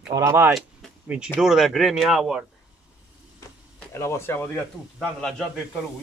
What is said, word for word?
oramai vincitore del Grammy Award, e lo possiamo dire a tutti, tanto l'ha già detto lui.